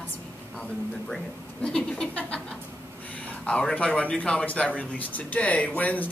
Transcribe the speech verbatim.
last week. Oh, then, then bring it. uh, we're going to talk about new comics that released today, Wednesday.